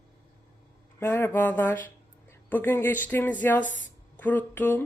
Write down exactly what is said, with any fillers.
Merhabalar. Bugün geçtiğimiz yaz kuruttuğum